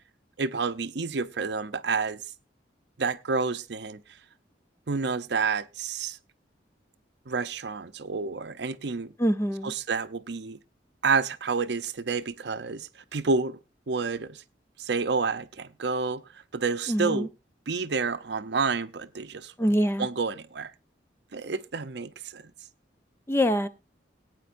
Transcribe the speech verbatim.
It'd probably be easier for them, but as that grows, then who knows that restaurants or anything Mhm. close to that will be as how it is today because people would s- say, "Oh, I can't go," but they'll Mhm. still be there online, but they just Yeah. won't go anywhere. If that makes sense. Yeah.